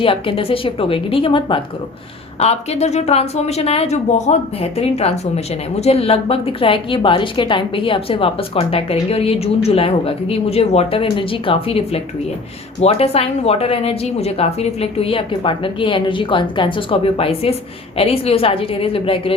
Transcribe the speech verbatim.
आपके अंदर से शिफ्ट हो गई, ठीक है, मत बात करो। आपके अंदर जो ट्रांसफॉर्मेशन आया, जो बहुत बेहतरीन ट्रांसफॉर्मेशन है, मुझे लगभग दिख रहा है कि ये बारिश के टाइम पे ही आपसे वापस कांटेक्ट करेंगे और ये जून जुलाई होगा, क्योंकि मुझे वाटर एनर्जी काफ़ी रिफ्लेक्ट हुई है। वाटर साइन, वाटर एनर्जी मुझे काफ़ी रिफ्लेक्ट हुई है। आपके पार्टनर की energy, cancer, Scorpio, Pisces, Aries, लियो, सैजिटेरियस, लिब्रा, एक्वेरियस,